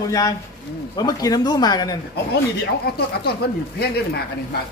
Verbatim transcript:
ผมยังเมื่อกี้น้ำดูมากันเนี่ยเอาเอานี่ดิเอาเอาต้นเอาต้นเพิ่นดิแพงได้มากันนี่มา